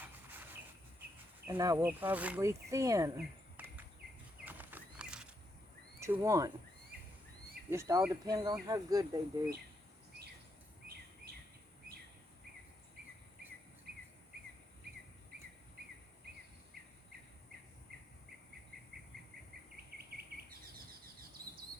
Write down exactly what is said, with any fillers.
And I will probably thin to one. Just all depends on how good they do.